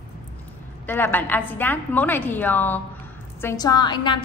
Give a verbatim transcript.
Đây là bản Adidas. Mẫu này thì uh, dành cho anh nam